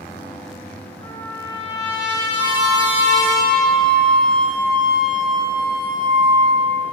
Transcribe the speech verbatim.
(no speech)